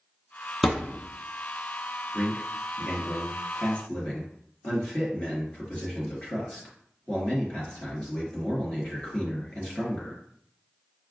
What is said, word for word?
Drink, gambling, fast living, unfit men for positions of trust, while many pastimes leave the moral nature cleaner and stronger.